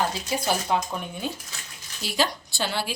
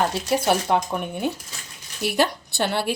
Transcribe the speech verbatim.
ಅದಕ್ಕೆ ಸ್ವಲ್ಪ ಹಾಕ್ಕೊಂಡಿದ್ದೀನಿ. ಈಗ ಚೆನ್ನಾಗಿ